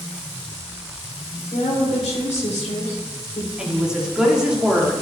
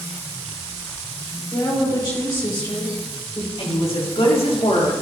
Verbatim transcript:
You know, with a true sister. And he was as good as his word.